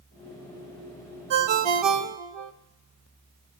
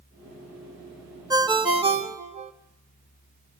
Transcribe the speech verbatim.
(no speech)